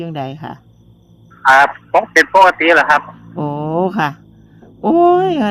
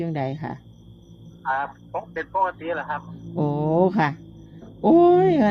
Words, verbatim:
จังใดค่ะครับเป็นปกติเหรอครับโอ้ค่ะโอ้ย